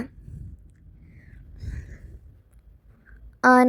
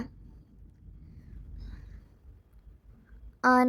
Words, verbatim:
on